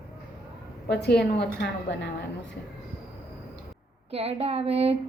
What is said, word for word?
પછી એનું અથાણું બનાવવાનું છે. કેળા હવે